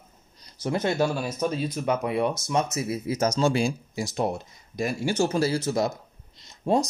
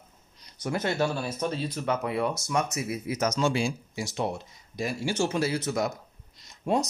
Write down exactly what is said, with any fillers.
So make sure you download and install the YouTube app on your smart T V if it has not been installed. Then you need to open the YouTube app. Once